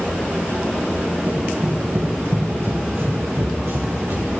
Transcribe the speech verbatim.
(no speech)